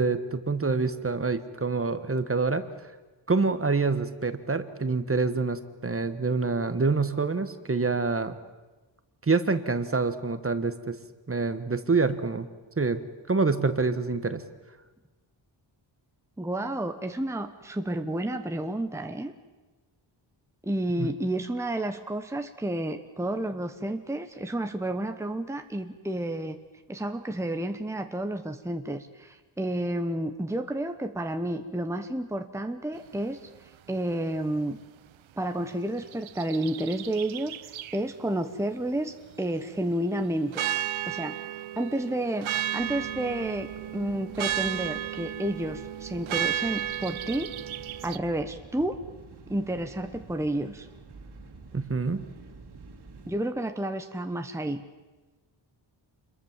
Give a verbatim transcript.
De tu punto de vista, ay, como educadora, ¿cómo harías despertar el interés de unas, eh, de una, de unos jóvenes que ya, que ya están cansados como tal de, este, s- eh, de estudiar? Como, sí, ¿cómo despertarías ese interés? Guau, es una súper buena pregunta, ¿eh? Y, y es una de las cosas que todos los docentes, es una súper buena pregunta y eh, es algo que se debería enseñar a todos los docentes. Em, yo creo que para mí lo más importante es, em, para conseguir despertar el interés de ellos, es conocerles eh, genuinamente. O sea, antes de, antes de mm, pretender que ellos se interesen por ti, al revés, tú interesarte por ellos. Ujú. Yo creo que la clave está más ahí.